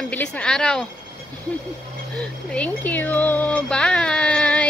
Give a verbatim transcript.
Ang bilis ng araw. Thank you. Bye.